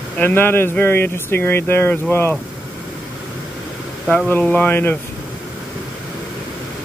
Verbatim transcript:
And that is very interesting right there as well. That little line of